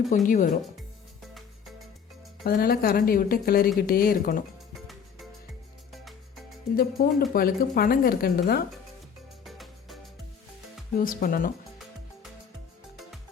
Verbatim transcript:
பொங்கி வரும். அதனால் கரண்டி விட்டு கிளறிக்கிட்டே இருக்கணும். இந்த பூண்டு பாலுக்கு பனங்கற்கண்டு தான் யூஸ் பண்ணணும்.